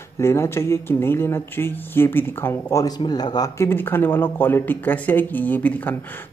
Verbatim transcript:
लेना चाहिए कि नहीं लेना चाहिए ये भी दिखाऊंगा, और इसमें लगा के भी दिखाने वाला हूँ। क्वालिटी कैसी आएगी ये भी दिखाना।